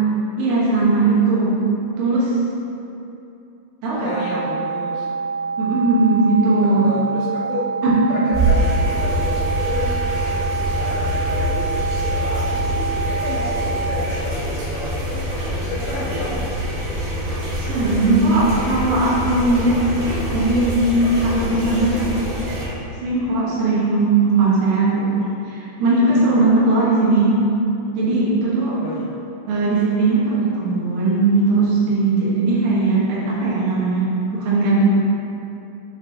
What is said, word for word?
Iya sama itu, Tulus. Tahu nggak? Oh iya Tulus. Mhm, itu. Aku tahu Tulus. Aku terakhir kali nonton Tulus itu uh, di dua ribu sepuluhan waktu itu kayak ada Tulus Love gitu. Itu keren banget. Mhm, kalau kalau aku lihat sih dari aku pribadi ya, sering kok, sering konser gitu. Kemarin juga seru banget loh di sini. Jadi itu tuh, Oh iya? eee, di sini itu ada kebun, terus di ja jadi kayak, eee, apa ya namanya, bukan garden